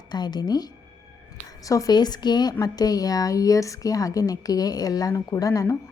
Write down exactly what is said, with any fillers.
ಹಾಕ್ತಾ ಇದ್ದೀನಿ. ಸೊ ಫೇಸ್ಗೆ ಮತ್ತು ಇಯರ್ಸ್ಗೆ ಹಾಗೆ ನೆಕ್ಕಿಗೆ ಎಲ್ಲನೂ ಕೂಡ ನಾನು